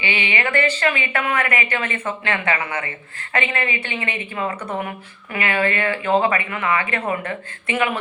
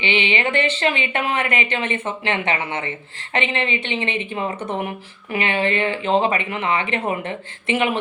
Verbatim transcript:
ഏകദേശം വീട്ടമ്മമാരുടെ ഏറ്റവും വലിയ സ്വപ്നം എന്താണെന്ന് അറിയോ? അവരിങ്ങനെ വീട്ടിലിങ്ങനെ ഇരിക്കുമ്പോൾ അവർക്ക് തോന്നും ഒരു യോഗ പഠിക്കണമെന്ന് ആഗ്രഹമുണ്ട്, തിങ്കൾ